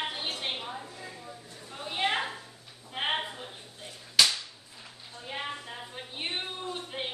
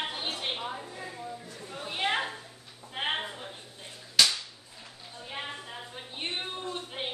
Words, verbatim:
That's what you think. Oh yeah? That's what you think. Oh yeah? That's what you think.